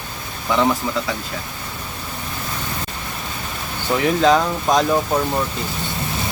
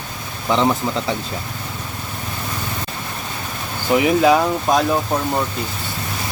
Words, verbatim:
para mas matatag siya. So yun lang, follow for more tips.